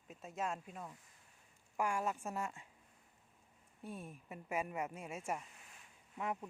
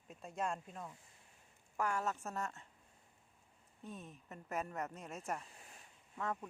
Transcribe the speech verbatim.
เป็นตะย่านพี่น้องปลาลักษณะนี่เป็นแปลนแบบนี้เลยจ้ะมาพุ่น